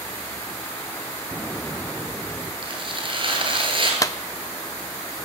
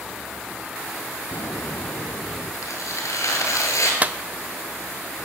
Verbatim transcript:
(no speech)